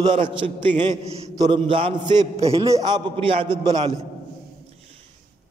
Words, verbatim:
रोज़ा रख सकते हैं तो रमज़ान से पहले आप अपनी आदत बना लें।